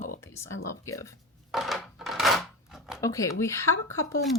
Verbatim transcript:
all of these. I love Give. Okay, we have a couple